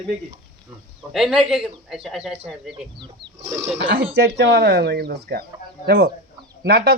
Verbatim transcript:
এই মেয়ে আচ্ছা আচ্ছা আচ্ছা রেডি আচ্ছা আচ্ছা মারা লাগে দশকা দেখো নাটক